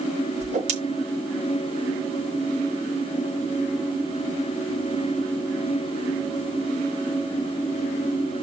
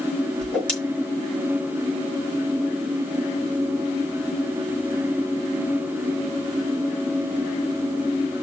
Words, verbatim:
(no speech)